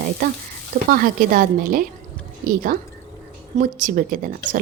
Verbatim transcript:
ಆಯಿತಾ. ತುಪ್ಪ ಹಾಕಿದಾದಮೇಲೆ ಈಗ ಮುಚ್ಚಿಬೇಕಿದನ್ನು ಸ್ವಲ್ಪ